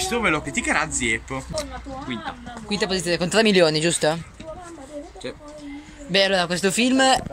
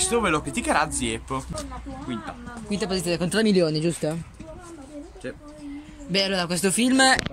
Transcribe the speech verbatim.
Questo ve lo criticherà Ziepo. Quinta. Quinta posizione, con tre milioni, giusto? Sì. Beh, allora questo film